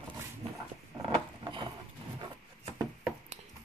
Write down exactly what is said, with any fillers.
(no speech)